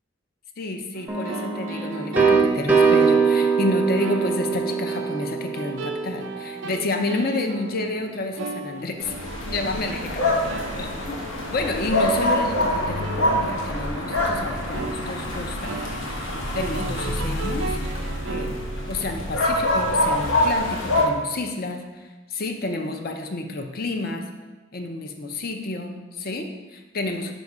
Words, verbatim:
Sí, sí, por eso te digo, no le quito criterios bello. Y no te digo, pues, de esta chica japonesa que quedó impactada. Decía, a mí no me de- lleve otra vez a San Andrés, llévame lejos. Bueno, y no solo del eje cafetero en Colombia, tenemos, tú sabes, tenemos dos costas, tenemos dos océanos, eh, Océano Pacífico, Océano Atlántico, tenemos islas, ¿sí? Tenemos varios microclimas en un mismo sitio, ¿sí? Tenemos